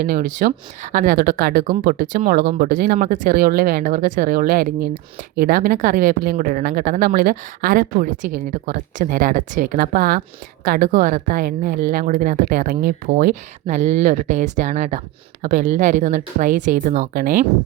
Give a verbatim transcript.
എണ്ണ ഒഴിച്ചു. അതിനകത്തോട്ട് കടുകും പൊട്ടിച്ചു, മുളകും പൊട്ടിച്ചു. നമുക്ക് ചെറിയ ഉള്ളി വേണ്ടവർക്ക് ചെറിയ ഉള്ളി അരിഞ്ഞ് ഇടാം. പിന്നെ കറിവേപ്പിലയും കൂടി ഇടണം കേട്ടോ. എന്നിട്ട് നമ്മളിത് അരപ്പൊഴിച്ച് കഴിഞ്ഞിട്ട് കുറച്ച് നേരം അടച്ച് വെക്കണം. അപ്പോൾ ആ കടുക് വറുത്ത എണ്ണ എല്ലാം കൂടി ഇതിനകത്തോട്ട് ഇറങ്ങിപ്പോയി നല്ലൊരു ടേസ്റ്റാണ് കേട്ടോ. അപ്പോൾ എല്ലാവരും ഇതൊന്ന് ട്രൈ ചെയ്ത് നോക്കണേ.